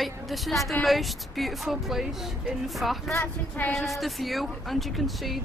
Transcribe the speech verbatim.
This is the most beautiful place, in fact, because of the view, and you can see